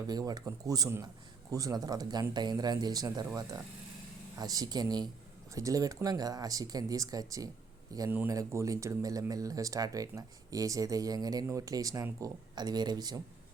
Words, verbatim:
బిగపట్టుకొని కూర్చున్నా. కూర్చున్న తర్వాత గంట అయిందిరా అని తెలిసిన తర్వాత ఆ చికెన్ని ఫ్రిడ్జ్లో పెట్టుకున్నాం కదా, ఆ చికెన్ తీసుకొచ్చి ఇక నూనెలో గోలించడం మెల్లమెల్లగా స్టార్ట్ పెట్టిన. వేసేది వేయంగానే నోట్లో వేసిన అనుకో, అది వేరే విషయం.